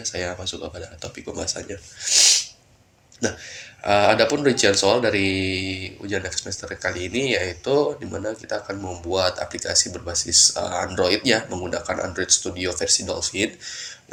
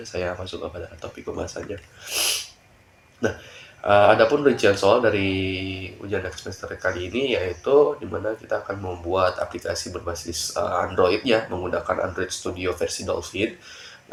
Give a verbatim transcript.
saya masuk kepada topik pembahasannya. Nah, uh, adapun rincian soal dari ujian akhir semester kali ini yaitu dimana kita akan membuat aplikasi berbasis uh, Android ya, menggunakan Android Studio versi Dolphin.